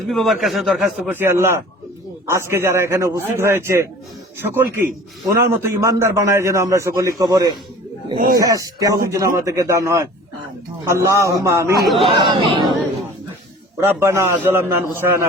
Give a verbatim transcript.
বাবার কাছে দরখাস্ত করছি, আল্লাহ আজকে যারা এখানে উপস্থিত হয়েছে সকলকে ওনার মতো ইমানদার বানায় যেন আমরা সকলে কবরে শেষ কিয়ামতের জন্য আমাদেরকে দান হয়। আল্লাহুম্মা আমিন। রাব্বানা যালামনা আনফুসানা